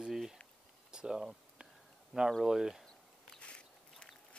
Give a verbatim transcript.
easy, so not really